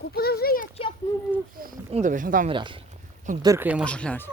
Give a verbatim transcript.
Ну подожди, я чекну мусор. Ну дивись, ну там вряд. Тут дирка я можу глянути.